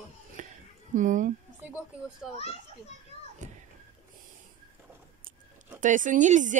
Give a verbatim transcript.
Ну. С Егоркой его слава. То есть нельзя.